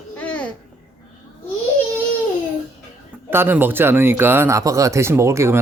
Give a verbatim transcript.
응. 딸은 먹지 않으니까 아빠가 대신 먹을게. 그러면